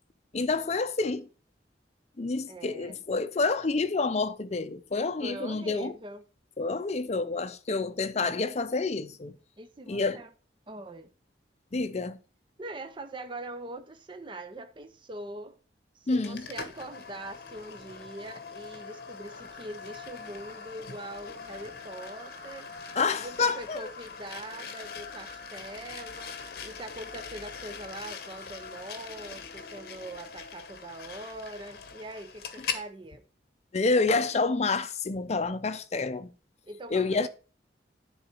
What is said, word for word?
Ainda foi assim. É, Foi, foi horrível a morte dele. Foi foi horrível, não deu. horrível. Foi horrível. Eu acho que eu tentaria fazer isso. E se você. Ia, Olha. diga. Não, eu ia fazer agora um outro cenário. Já pensou se Hum. você acordasse um dia e descobrisse que existe um mundo igual Harry Potter e você foi convidada do castelo e tá acontecendo as coisas lá, Voldemort tentando atacar toda hora. E aí, o que que você faria? Eu ia achar o máximo estar lá no castelo. Então, Eu ia.